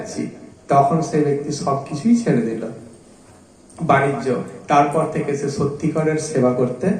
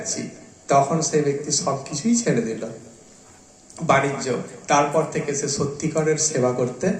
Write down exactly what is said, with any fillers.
আছি। তখন সে ব্যক্তি সবকিছুই ছেড়ে দিল, বাণিজ্য, তারপর থেকে সে সত্যিকারের সেবা করতে